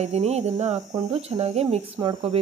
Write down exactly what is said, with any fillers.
ಇದನ್ನ ಹಾಕೊಂಡು ಚೆನ್ನಾಗಿ ಮಿಕ್ಸ್ ಮಾಡ್ಕೋಬೇಕು.